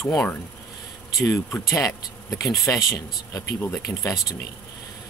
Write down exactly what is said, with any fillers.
sworn to protect the confessions of people that confess to me.